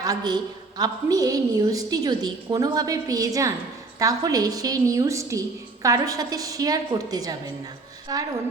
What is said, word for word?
আগে আপনি এই নিউজটি যদি কোনোভাবে পেয়ে যান তাহলে সেই নিউজটি কারোর সাথে শেয়ার করতে যাবেন না, কারণ